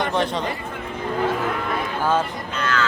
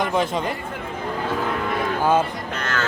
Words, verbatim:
বয়স হবে। আর